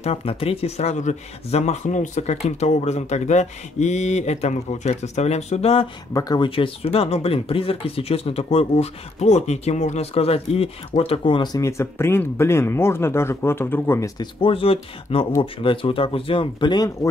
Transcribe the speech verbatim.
этап, на третий сразу же замахнулся каким-то образом тогда. И это мы, получается, вставляем сюда, боковые части сюда. Но, блин, призрак, если честно, такой уж плотненький, можно сказать. И вот такой у нас имеется принт. Блин, можно даже куда-то в другое место использовать. Но, в общем, давайте вот так вот сделаем. Блин,